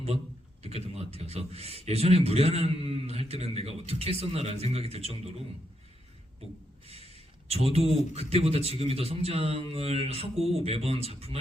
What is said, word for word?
한번 느꼈던 것 같아요. 그래서 예전에 무리하는 할 때는 내가 어떻게 했었나라는 생각이 들 정도로 뭐 저도 그때보다 지금이 더 성장을 하고 매번 작품을